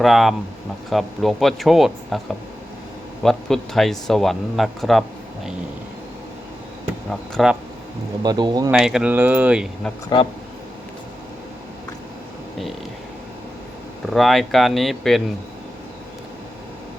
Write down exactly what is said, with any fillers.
รามนะครับหลวงพ่อโชตินะครับวัดพุทธไทยสวรรค์นะครับนี่นะครับเดี๋ยวมาดูข้างในกันเลยนะครับนี่รายการนี้เป็น